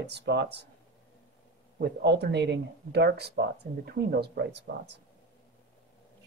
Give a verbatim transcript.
spots with alternating dark spots in between those bright spots.